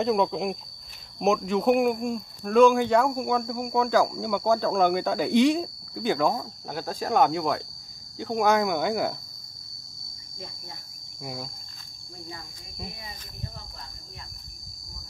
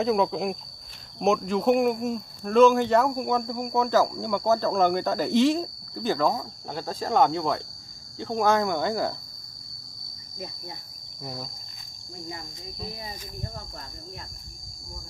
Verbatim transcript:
Nói chung là một dù không lương hay giáo không quan không quan trọng, nhưng mà quan trọng là người ta để ý cái việc đó là người ta sẽ làm như vậy, chứ không ai mà ấy cả. Đẹp nhỉ. Ừ. Mình làm cái cái cái đĩa hoa quả cũng đẹp.